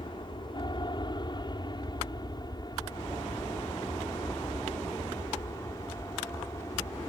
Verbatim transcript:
(no speech)